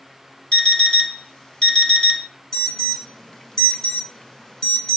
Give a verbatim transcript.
(no speech)